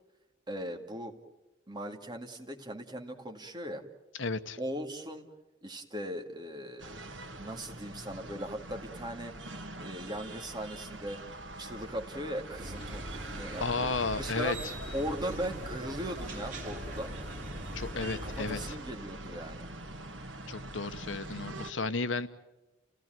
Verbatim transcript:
e, bu malikanesinde kendi kendine konuşuyor ya. Evet. O olsun işte, e, nasıl diyeyim sana, böyle hatta bir tane e, yangın sahnesinde çığlık atıyor ya kızın topluluğuna yapıyor. Aa, Mesela evet. orada ben kırılıyordum ya korkudan. Çok evet, evet. Kapatasım geliyordu yani. Çok doğru söyledin. O o sahneyi ben